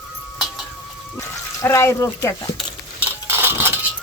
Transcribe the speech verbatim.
राई रोप त्याचा